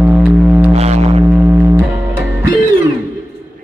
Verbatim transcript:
(no speech)